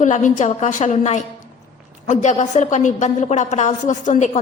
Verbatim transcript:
లభించే అవకాశాలు ఉన్నాయి. ఉద్యోగస్తులు కొన్ని ఇబ్బందులు కూడా పడాల్సి వస్తుంది.